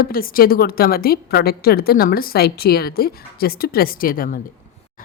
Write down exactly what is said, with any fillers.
Press ചെയ്ത് കൊടുത്താൽ മതി. പ്രൊഡക്റ്റ് എടുത്ത് നമ്മൾ സ്വൈപ്പ് ചെയ്യരുത്, ജസ്റ്റ് പ്രസ് ചെയ്താൽ മതി.